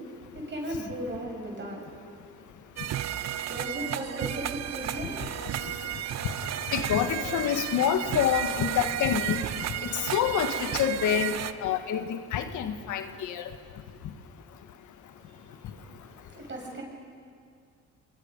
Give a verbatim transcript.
You cannot go wrong with that. I got it from a small farm in Tuscany. It's so much richer than uh, anything I can find here. Tuscany